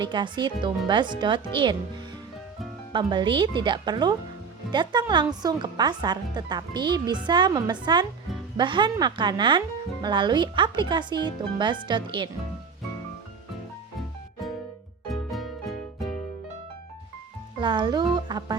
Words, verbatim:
aplikasi tumbas dot in. Pembeli tidak perlu datang langsung ke pasar, tetapi bisa memesan bahan makanan melalui aplikasi tumbas dot in. Lalu apa